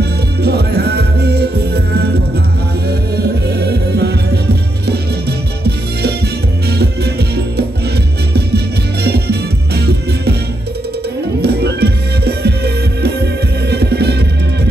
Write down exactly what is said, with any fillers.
(no speech)